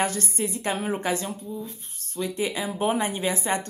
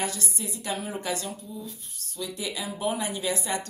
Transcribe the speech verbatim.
Je saisis quand même l'occasion pour souhaiter un bon anniversaire à tous